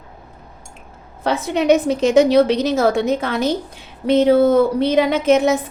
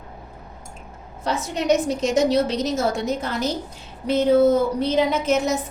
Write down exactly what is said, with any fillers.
first ten days మీకు ఏదో new beginning అవుతుంది, కానీ మీరు మీరన్నా కేర్లెస్